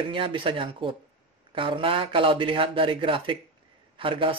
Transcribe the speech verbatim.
akhirnya bisa nyangkut. Karena kalau dilihat dari grafik harga